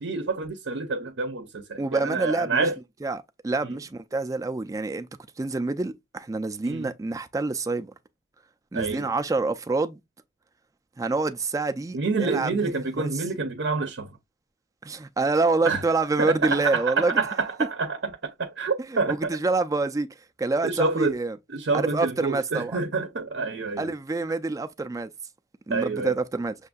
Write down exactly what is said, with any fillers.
دي الفتره دي استغلتها بالافلام والمسلسلات، يعني وبامانه انا اللعب انا مش عارف. ممتع، اللعب مم. مش ممتع زي الاول. يعني انت كنت تنزل ميدل، احنا نازلين مم. ن- نحتل السايبر، نازلين ايوه. عشر افراد، هنقعد الساعه دي مين اللي نلعب مين اللي كان بيكون مين اللي بس. كان بيكون عامل الشفره؟ انا لا والله كنت بلعب بمرد الله، والله كنت ما كنتش بلعب بوازيك. كان لي واحد شفرة صاحبي آه، عارف شفرة افتر الموت. ماس طبعا، ايوه، الف ايوه، في ميدل افتر ماس، الماب بتاعت ايوه، افتر ماس.